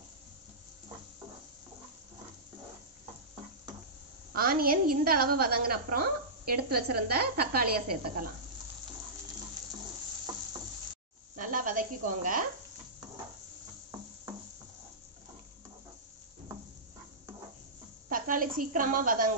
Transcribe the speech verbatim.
Onion இந்த அளவு வதங்கின அப்புறம் எடுத்து வச்சிருந்த தக்காளியை சேர்த்துக்கலாம். நல்லா வதக்கிக்கோங்க. தக்காளி சீக்கிரமா வதங்க